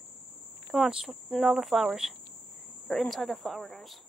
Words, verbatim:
Come on, smell the flowers. They're inside the flower, guys.